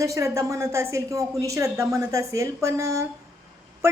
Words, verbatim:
श्रद्धा म्हणत असेल किंवा कुणी श्रद्धा म्हणत असेल, पण